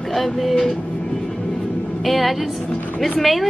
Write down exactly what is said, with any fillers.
of it. And I just, it's mainly